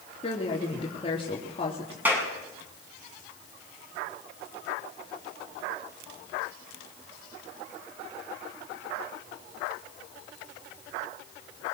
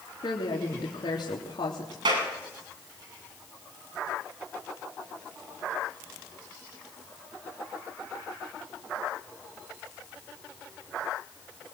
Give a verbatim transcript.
Clearly I didn't declare so positive.